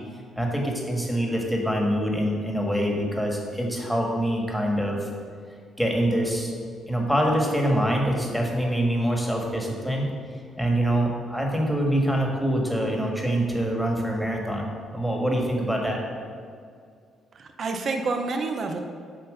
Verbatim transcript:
And I think it's instantly lifted my mood in, in a way because it's helped me kind of get in this, you know, positive state of mind. It's definitely made me more self-disciplined. And, you know, I think it would be kind of cool to, you know, train to run for a marathon. What, what do you think about that? I think on many levels,